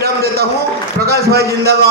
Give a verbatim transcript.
देता हूँ। प्रकाश भाई जिंदाबाद।